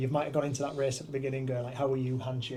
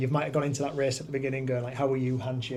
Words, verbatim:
You might have gone into that race at the beginning going like, how were you handshake?